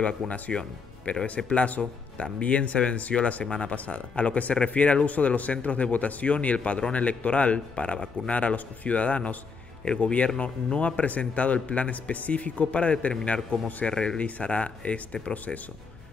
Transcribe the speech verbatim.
vacunación, pero ese plazo también se venció la semana pasada. A lo que se refiere al uso de los centros de votación y el padrón electoral para vacunar a los ciudadanos, el gobierno no ha presentado el plan específico para determinar cómo se realizará este proceso.